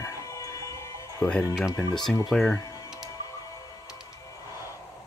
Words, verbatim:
go ahead and jump into single player.